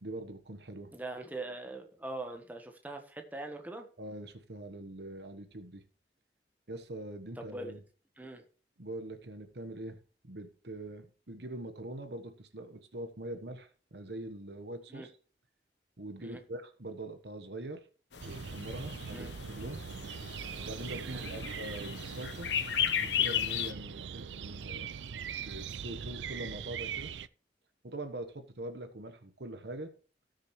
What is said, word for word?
دي برضه بتكون حلوة. ده انت اه انت شفتها في حتة يعني وكده؟ اه انا شفتها على ال... على اليوتيوب دي. يس دي انت، طب و... امم بقول لك يعني بتعمل ايه، بت... بتجيب المكرونة برضه بتسلق بتسلقها في مية بملح يعني زي الوايت امم صوص. وتجيب امم الفراخ برضه تقطعها صغير وتحمرها لحد ما امم تاخد لون. وبعدين بقى بتنزل على الصلصة، وتسيبها ان هي يعني ال- تستوي كل- كلها مع بعضها كده. وطبعا بقى تحط توابلك وملح وكل حاجة.